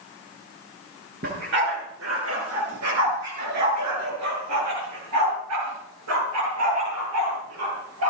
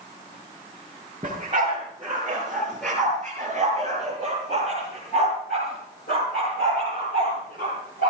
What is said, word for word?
(no speech)